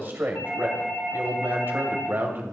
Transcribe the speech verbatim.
Strange record. The old man turned it round and